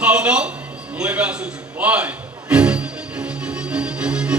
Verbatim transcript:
ଖାଉ ଖାଉ ମୁଁ ଏବେ ଆସୁଛି ବାଏ।